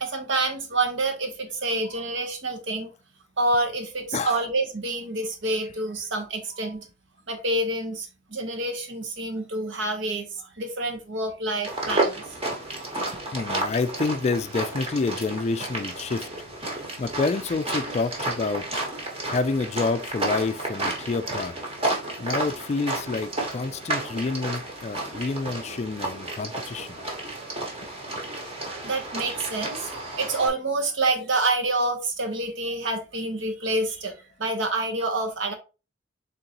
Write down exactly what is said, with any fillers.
I sometimes wonder if it's a generational thing or if it's always been this way to some extent. My parents' generation seem to have a s- different work life balance. Hmm, I think there's definitely a generational shift. My parents also talked about having a job for life and a clear path. Now it feels like constant reinvent, uh, reinvention and competition. That makes sense. It's almost like the idea of stability has been replaced by the idea of adaptation.